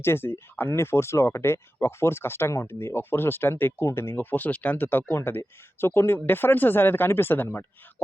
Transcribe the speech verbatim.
చేసి అన్ని ఫోర్స్‌లో ఒకటే. ఒక ఫోర్స్ కష్టంగా ఉంటుంది, ఒక ఫోర్స్‌లో స్ట్రెంత్ ఎక్కువ ఉంటుంది, ఇంకో ఫోర్స్‌లో స్ట్రెంత్ తక్కువ ఉంటుంది. సో కొన్ని డిఫరెన్సెస్ అనేది కనిపిస్తుంది అనమాట.